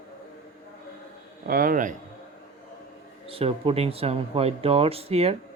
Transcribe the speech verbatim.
All right, so putting some white dots here.